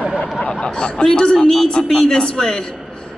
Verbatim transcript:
But it doesn't need to be this way.